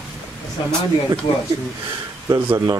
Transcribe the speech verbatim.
Samahani alikuwa Person no